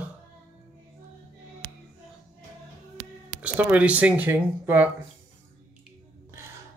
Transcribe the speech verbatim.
It's not really sinking, but